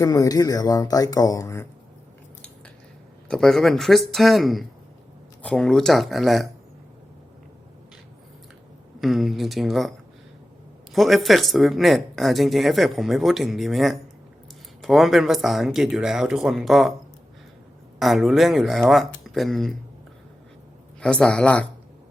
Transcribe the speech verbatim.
ขึ้นมือที่เหลือวางใต้กองนะต่อไปก็เป็นทริสตันคงรู้จักนั่นแหละอืมจริงๆก็พวกเอฟเฟกต์ Swiftnet อ่าจริงๆเอฟเฟกต์ผมไม่พูดถึงดีไหมเนี่ยเพราะว่ามันเป็นภาษาอังกฤษอยู่แล้วทุกคนก็อ่านรู้เรื่องอยู่แล้วอะเป็นภาษาหลัก